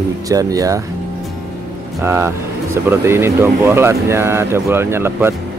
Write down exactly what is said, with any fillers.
Hujan ya. Nah, seperti ini dombolannya, dombolannya lebat.